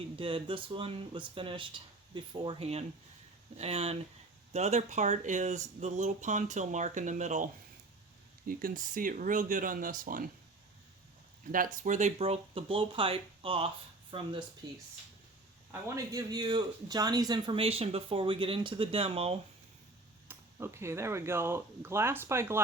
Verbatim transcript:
did. This one was finished beforehand. And the other part is the little pontil mark in the middle. You can see it real good on this one. That's where they broke the blowpipe off from this piece. I want to give you Johnny's information before we get into the demo. Okay, there we go. Glass by glass.